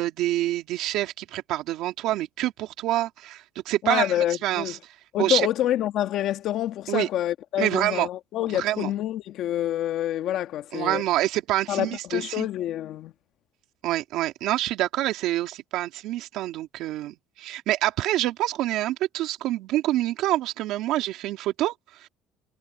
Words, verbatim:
des des chefs qui préparent devant toi, mais que pour toi, donc c'est pas la Ouais, même bah, heu, expérience. Au autant chef autant aller dans un vrai restaurant pour ça, oui, quoi, et pas mais aller dans un vraiment, endroit où il y a trop de vraiment, monde et que et voilà, quoi, c'est vraiment et c'est pas faire la part intimiste des aussi. choses et heu Ouais, ouais. Non, je suis d'accord et c'est aussi pas intimiste, hein, donc heu, mais après je pense qu'on est un peu tous comme bons communicants, hein, parce que même moi j'ai fait une photo